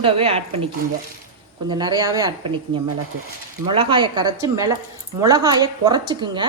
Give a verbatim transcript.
கூடவே ஆட் பண்ணிக்கிங்க, கொஞ்சம் நிறையாவே ஆட் பண்ணிக்கோங்க மிளகு. மிளகாயை கரைச்சி மிள மிளகாயை குறைச்சிக்குங்க.